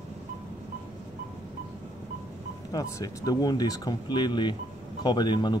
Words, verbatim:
That's it. The wound is completely covered in Manuka